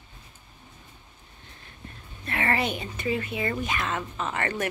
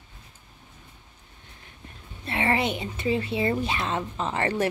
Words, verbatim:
All right, and through here we have our living